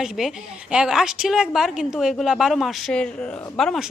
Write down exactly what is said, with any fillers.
আসবে আসছিল একবার, কিন্তু এগুলা বারো মাসের বারো মাস